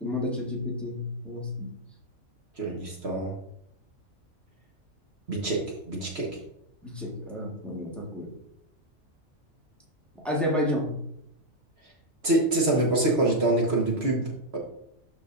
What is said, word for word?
Demanda a ChatGPT. Tu leur dis ton Bichkek, Bichkek. Bichkek, ah, on est pas cool. Azerbaïdjan. Tu sais, ça me fait penser quand j'étais en école de pub.